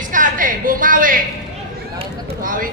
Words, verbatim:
Diskarte, bumawi. Bumawi.